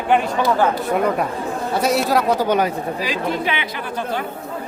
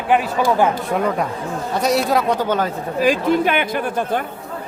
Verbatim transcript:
গাড়ি ষোলোটা ষোলোটা আচ্ছা এই জোড়া কত বলা হয়েছে? এই তিনটা একসাথে চাচা